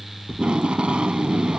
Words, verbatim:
(no speech)